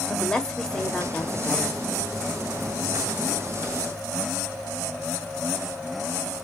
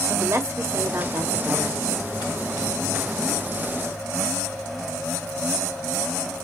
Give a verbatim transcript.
So the less we say about that, the better.